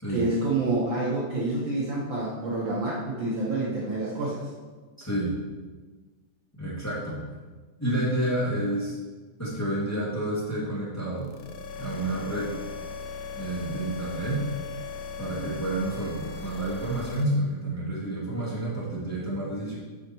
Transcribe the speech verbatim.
que Sí, es como algo que ellos utilizan para programar utilizando el Internet de las cosas. sí, exacto. Y la idea es, pues, que hoy en día todo esté conectado a una red eh, de internet para que pueda no solo mandar información, sino que también recibir información y a partir de ahí tomar decisiones.